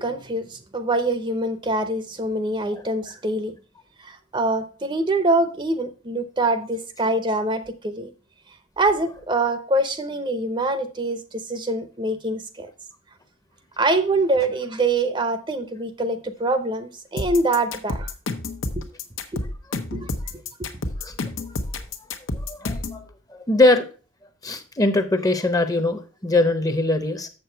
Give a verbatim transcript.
confused why a human carries so many items daily. Uh, the little dog even looked at the sky dramatically, as if uh, questioning humanity's decision making skills. I wondered if they uh, think we collect problems in that bag. Their interpretation are, you know, genuinely hilarious.